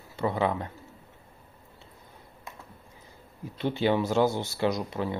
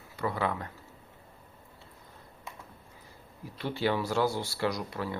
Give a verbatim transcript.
програми. І тут я вам зразу скажу про нього.